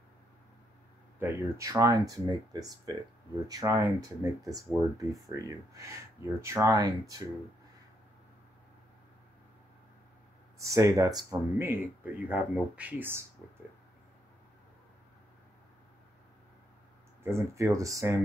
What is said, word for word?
that you're trying to make this fit. You're trying to make this word be for you. You're trying to say that's from me, but you have no peace with it. It doesn't feel the same